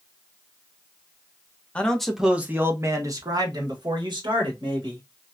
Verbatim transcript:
I don't suppose the old man described him before you started, maybe.